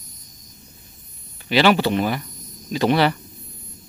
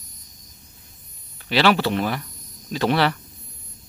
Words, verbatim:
而家都不懂了吗？你懂啥？